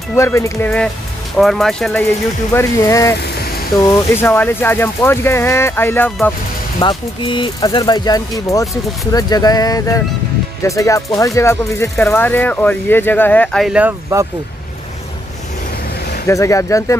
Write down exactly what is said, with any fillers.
Tour पे निकले हुए हैं और माशाल्लाह ये यूट्यूबर भी हैं। तो इस हवाले से आज हम पहुंच गए हैं आई लव बाकू की अज़रबैजान की बहुत सी खूबसूरत जगह हैं इधर, जैसे कि आपको हर जगह को विज़िट करवा रहे हैं। और ये जगह है आई लव बाकू, जैसा कि आप जानते हैं